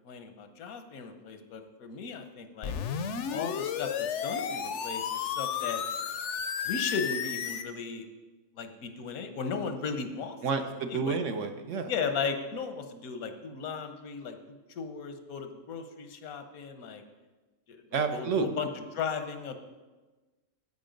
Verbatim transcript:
complaining about jobs being replaced, but for me, I think like all the stuff that's going to be replaced is stuff that we shouldn't even really like be doing it, or no one really wants to Wants do to do anyway. anyway, yeah. Yeah, like no one wants to do like do laundry, like do chores, go to the grocery shopping, like d- like go do a Absolutely. bunch of driving.